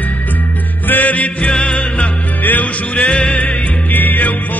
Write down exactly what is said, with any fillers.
Veridiana, eu jurei que eu